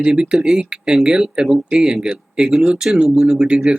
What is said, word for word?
যে বৃত্তের এই অ্যাঙ্গেল এবং এই অ্যাঙ্গেল এগুলো হচ্ছে নব্বই নব্বই ডিগ্রি